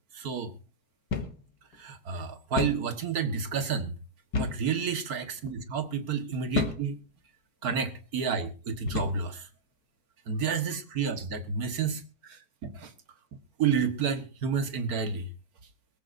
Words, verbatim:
So, uh, while watching that discussion, what really strikes me is how people immediately connect A I with job loss. And there's this fear that machines will replace humans entirely.